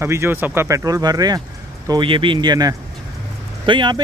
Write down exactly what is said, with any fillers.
अभी जो सबका पेट्रोल भर रहे हैं तो ये भी इंडियन है। तो यहाँ पे